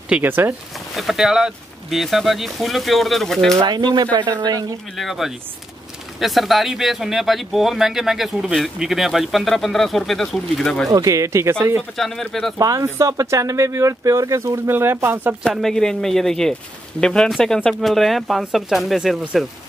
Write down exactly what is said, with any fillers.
ठीक है सर। ये पटियाला बेस है भाजी, फुल प्योर दे दुपट्टे, लाइनिंग में पैटर्न रहेंगे, मिलेगा भाजी। ये सरदारी बेस होने हैं भाजी, बहुत महंगे महंगे सूट बिकते हैं भाजी, पंद्रह पंद्रह सौ रुपए का सूट बिकता भाजी। ओके ठीक है सर, पाँच सौ पचानवे रुपए का पाँच सौ पचानवे व्यूअर्स प्योर के सूट मिल रहे हैं पाँच सौ पचानवे की रेंज में। ये देखिए डिफरेंट से कंसेप्ट मिल रहे हैं पाँच सौ पचानवे सिर्फ सिर्फ